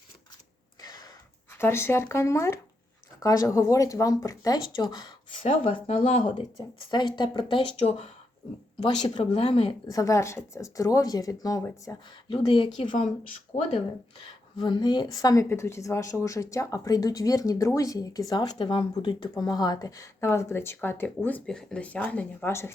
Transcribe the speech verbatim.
Старший аркан мир каже, говорить вам про те, що все у вас налагодиться. Все те про те, що ваші проблеми завершаться, здоров'я відновиться. Люди, які вам шкодили, вони самі підуть із вашого життя, а прийдуть вірні друзі, які завжди вам будуть допомагати. На вас буде чекати успіх і досягнення ваших